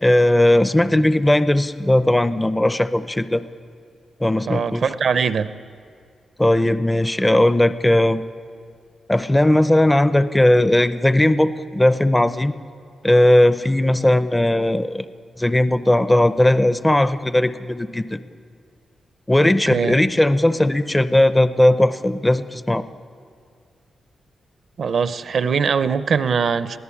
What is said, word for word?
آه، سمعت البيكي بلايندرز ده طبعا مرشح وبشدة لو ما اه، سمعتوش. اتفرجت عليه ده. طيب ماشي أقول لك آه، أفلام مثلا عندك ذا جرين بوك ده فيلم عظيم. آه، في مثلا ذا جرين بوك ده ده ده اسمعه على فكرة، ده ريكومندد جدا. وريتشر اوكي، ريتشر مسلسل ريتشر ده ده ده تحفة، لازم تسمعه. خلاص حلوين قوي، ممكن آه،